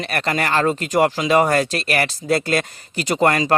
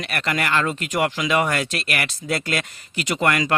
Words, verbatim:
এখানে আরও কিছু অপশন দেওয়া হয়েছে। অ্যাডস দেখলে কিছু কয়েন